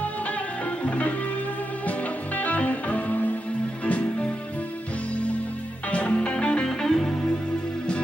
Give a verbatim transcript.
(no speech)